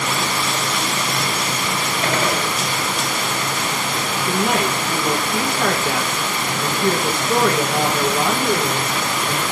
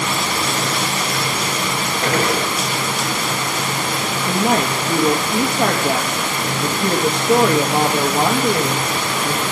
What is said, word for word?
Tonight we will piece our guests and hear the story of all their wanderings